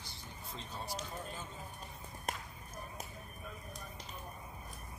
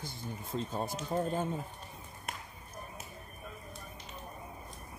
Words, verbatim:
This is nearly three cars on fire down there.